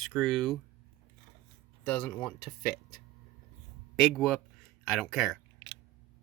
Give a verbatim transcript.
screw doesn't want to fit. Big whoop. I don't care.